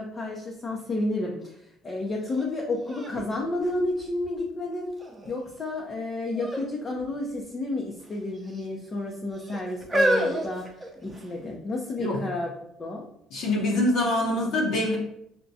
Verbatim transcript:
Paylaşırsan sevinirim. E, yatılı bir okulu kazanmadığın için mi gitmedin? Yoksa e, Yakacık Anadolu Lisesi'ni mi istedin? Hani sonrasında servis olarak da gitmedin. Nasıl bir Yok. karar bu? Şimdi bizim zamanımızda devlet